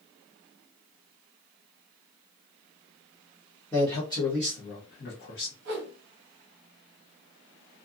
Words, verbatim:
They had helped to release the rope, and of course,